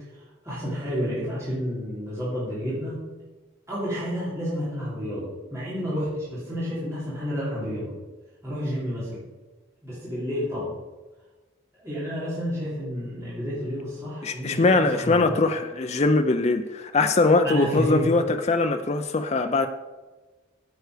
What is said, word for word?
أحسن حاجة لقيتها عشان نضبّط دنيتنا، أول حاجة لازم ألعب رياضة، مع إني ما رُحتش، بس أنا شايف إن أحسن حاجة إن ألعب رياضة، أروح gym مثلًا، بس بالليل طبعًا. يعني أنا مثلًا شايف إن بداية اليوم الصح إش إن أنت تروح إشمعنى مثلًا إشمعنى تروح الgym بالليل؟ أحسن وقت أنا وتنظّم فيه فاهمني، وقتك فعلًا إنك تروح الصبح بعد